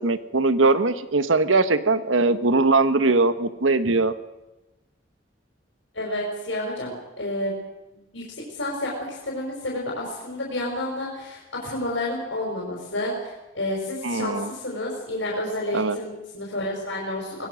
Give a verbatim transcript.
demek, bunu görmek insanı gerçekten e, gururlandırıyor, mutlu ediyor. Evet ya hocam, e, yüksek lisans yapmak istememin sebebi aslında bir yandan da atamaların olmaması. E, siz Hmm, şanslısınız, yine özel evet. eğitim sınıf öğretmenleri olsun